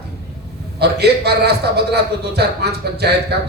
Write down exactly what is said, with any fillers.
और एक बार रास्ता बदला तो दो चार पांच पंचायत का